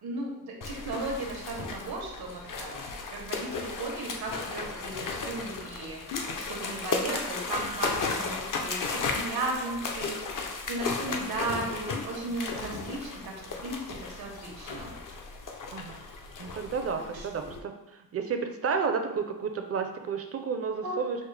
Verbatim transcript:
Ну, т технология-то ж так давно, что производители кофе не сразу производили и чтобы не болел, компактный, ягодный, миндальный, очень различный, так что в принципе это всё отлично. Ну тогда да, тогда да. Просто я себе представила, да, такую какую-то пластиковую штуку в нос засовываешь.